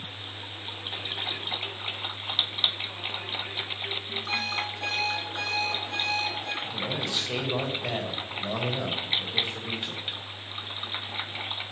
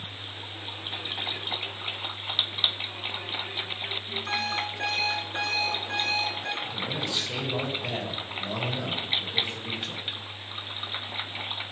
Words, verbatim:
Well, he stayed like that long enough for this to be checked.